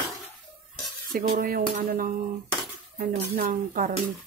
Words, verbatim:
Siguro yung ano ng ano ng karne.